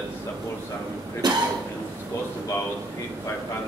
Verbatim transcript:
Suppose some crypto cost about five hundred